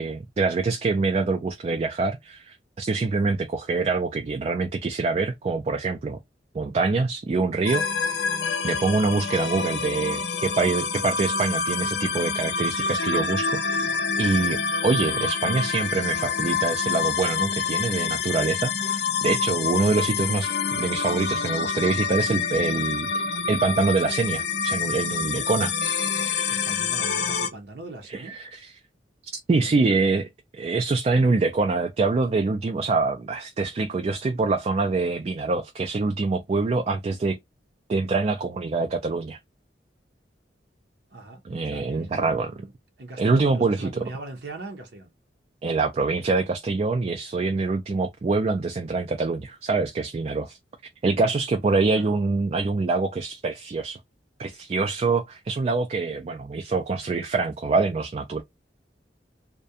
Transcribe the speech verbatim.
de las veces que me he dado el gusto de viajar, ha sido simplemente coger algo que qui- realmente quisiera ver, como por ejemplo montañas y un río. Le pongo una búsqueda en Google de qué país, qué parte de España tiene ese tipo de características que yo busco. Y oye, España siempre me facilita ese lado bueno, ¿no? que tiene de naturaleza. De hecho, uno de los sitios más de mis favoritos que me gustaría visitar es el, el, el pantano de la Senia, o sea, en, en Ulldecona. España es maravillosa. ¿El pantano de la Senia? Sí, sí, eh, esto está en Ulldecona. Te hablo del último, o sea, te explico. Yo estoy por la zona de Vinaroz, que es el último pueblo antes de, de entrar en la Comunidad de Cataluña, Ajá. O sea, eh, en en, Tarragona. en El Castellón. último Tú estás en la pueblecito, Comunidad Valenciana, en Castellón. en la provincia de Castellón, y estoy en el último pueblo antes de entrar en Cataluña, ¿sabes? Que es Vinaroz. El caso es que por ahí hay un, hay un lago que es precioso. Precioso. Es un lago que, bueno, me hizo construir Franco, ¿vale? No es natural.